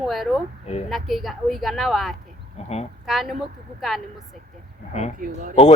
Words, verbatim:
mweru na uigana wake kana ni mutugu kana ni muceke.